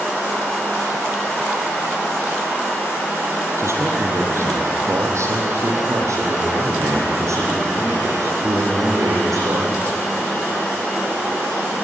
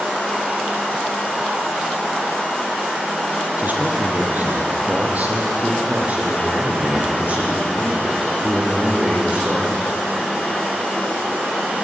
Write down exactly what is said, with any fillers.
Construction work